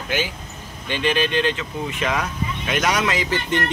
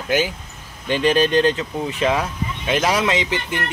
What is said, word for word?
Okay? Then dire-diretso po siya. Kailangan maipit din